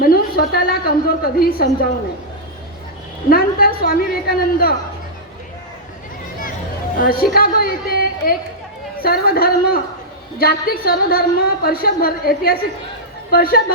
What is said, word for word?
म्हणून स्वतःला कमजोर कधीही समजावू नये. नंतर स्वामी विवेकानंद शिकागो येथे एक सर्वधर्म जागतिक सर्वधर्म परिषद ऐतिहासिक परिषद